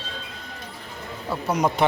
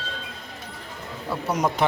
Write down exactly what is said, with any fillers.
ਆਪਾਂ ਮੱਥਾ